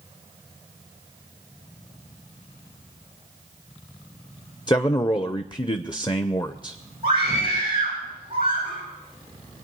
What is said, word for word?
Savonarola repeated the same words.